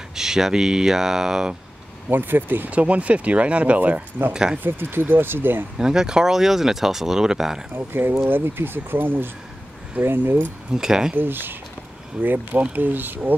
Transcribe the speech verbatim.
Chevy uh, one fifty. It's a one fifty, right? Not a Bel Air. No, okay. one fifty two-door sedan. And I got Carl here. He's going to tell us a little bit about it. Okay, well, every piece of chrome was brand new. Okay. Bumpers, rear bumpers, all